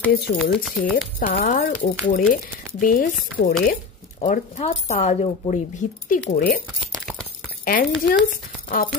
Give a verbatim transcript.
চলছে তার উপরে বেস করে অর্থাৎ তার উপরে ভিত্তি করে অ্যাঞ্জেলস আপনার